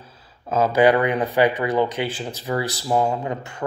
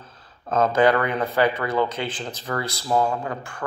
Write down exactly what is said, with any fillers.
uh, battery in a factory location. It's very small. I'm going to